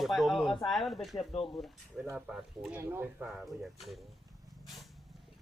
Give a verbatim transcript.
เสียบโดมนู่นเอาซ้ายมันไปเสียบโดมดูนะเวลาปาดปูนไฟฟ้าไม่อยากเห็น